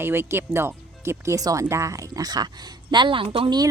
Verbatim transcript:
ไว้เก็บดอกเก็บเกสรได้นะคะด้านหลังตรงนี้